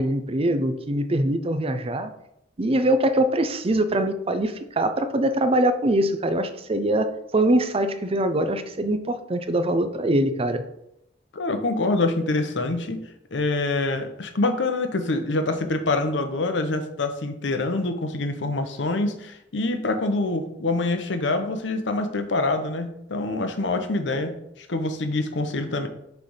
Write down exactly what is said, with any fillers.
um emprego que me permitam viajar e ver o que é que eu preciso para me qualificar para poder trabalhar com isso, cara. Eu acho que seria, foi um insight que veio agora, eu acho que seria importante eu dar valor para ele, cara. Cara, eu concordo, eu acho interessante. É, acho que bacana, né? Que você já está se preparando agora, já está se inteirando, conseguindo informações, e para quando o amanhã chegar, você já está mais preparado, né? Então, acho uma ótima ideia. Acho que eu vou seguir esse conselho também.